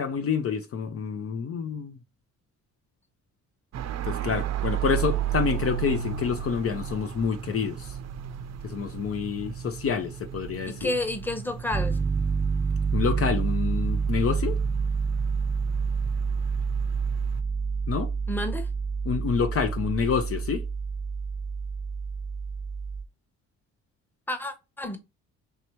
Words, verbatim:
muy lindo y es como... mm. Entonces, claro, bueno, por eso también creo que dicen que los colombianos somos muy queridos, que somos muy sociales, se podría ¿Y decir. Qué, ¿Y qué es local? ¿Un local? ¿Un negocio? ¿No? ¿Mande? Un, un local, como un negocio, ¿sí? Ah,